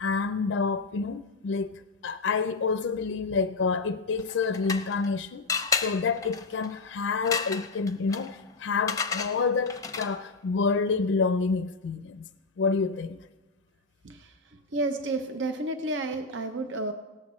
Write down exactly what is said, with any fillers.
And uh, you know like I also believe like uh, it takes a reincarnation so that it can have it can you know have all that uh, worldly belonging experience. What do you think? Yes, def- definitely. I I would uh,